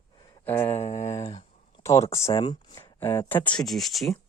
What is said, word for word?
e, torsem e, T trzydzieści.